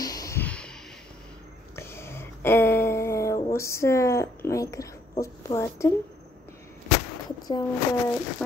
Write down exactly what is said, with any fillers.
Ee, осы Minecraft Outboard'ın katılımda